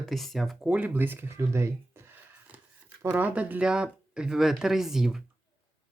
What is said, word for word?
в колі близьких людей. Порада для терезів.